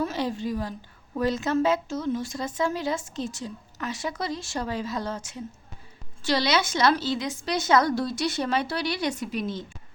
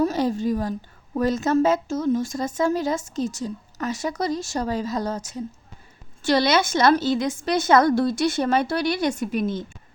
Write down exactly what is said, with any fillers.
আসসালামু everyone, welcome back to Nusrat Samira's kitchen. আশা করি সবাই ভালো আছেন। চলে আসলাম ঈদ স্পেশাল দুইটি সেমাই তৈরির রেসিপি নিয়ে।